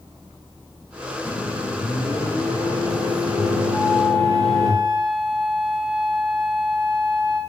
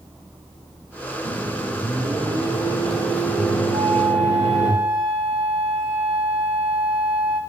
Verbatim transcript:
(no speech)